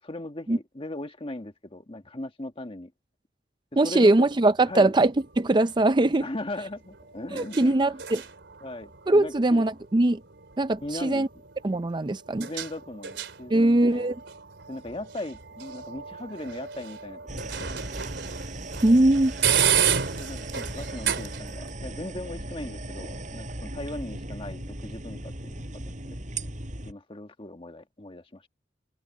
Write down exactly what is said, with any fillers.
それもぜひ、全然美味しくないんですけど、なんか話の種に。もし、もし分かったら炊いてってください。気になって。はい、フルーツでもなく、みなんか自然に出るものなんですかね。自然だと思います。えー、なんか野菜、なんか道外れの野菜みたいな。うん。全然美味しくないんですけど、なんかその台湾にしかない独自文化っていう形で、今それをすごい思い出しました。